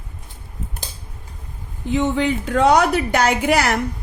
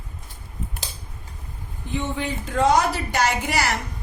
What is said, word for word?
You will draw the diagram